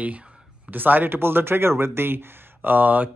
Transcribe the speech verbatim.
decided to pull the trigger with the uh,